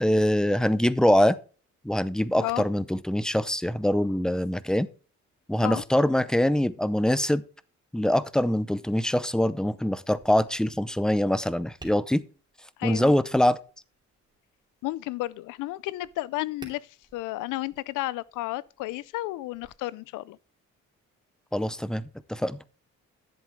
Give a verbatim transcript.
آه، هنجيب رعاة، وهنجيب أكتر اه. من ثلاثمائة شخص يحضروا المكان، اه. وهنختار مكان يبقى مناسب لأكتر من ثلاثمائة شخص برضه. ممكن نختار قاعة تشيل خمسمية مثلا احتياطي، ايوه. ونزود في العدد. ممكن برضو احنا ممكن نبدأ بقى نلف آه، انا وانت كده على قاعات كويسة ونختار ان شاء الله. خلاص تمام اتفقنا.